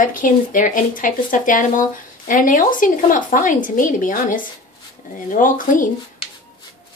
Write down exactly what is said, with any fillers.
Webkins, they're any type of stuffed animal, and they all seem to come out fine to me, to be honest. And they're all clean.